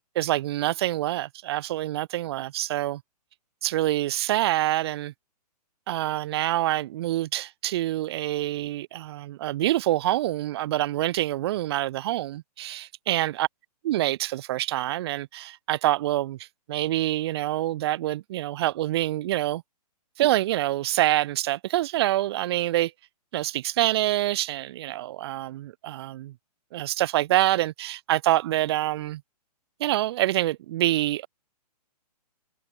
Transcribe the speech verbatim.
There's, like, nothing left, absolutely nothing left, so it's really sad, and, uh, now I moved to a, um, a beautiful home, uh, but I'm renting a room out of the home, and I roommates for the first time, and I thought, well, maybe, you know, that would, you know, help with being, you know, feeling, you know, sad and stuff because, you know, I mean, they, you know, speak Spanish and, you know, um, um, uh, stuff like that, and I thought that, um, you know, everything would be